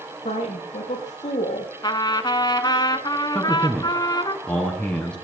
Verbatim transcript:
Crying like a fool. Tuck within it, all hands